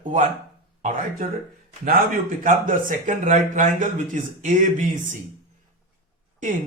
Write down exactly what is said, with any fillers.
one. Alright children. Now you pick up the second right triangle which is A B C. In